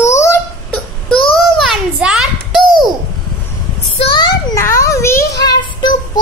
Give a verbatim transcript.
two, two ones are two. So now we have to put